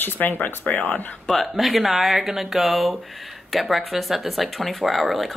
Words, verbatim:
She's spraying bug spray on. But Meg and I are gonna go get breakfast at this like twenty-four hour like